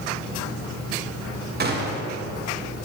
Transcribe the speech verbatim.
(no speech)